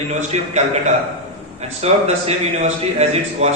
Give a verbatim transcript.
University of Calcutta and served the same university as its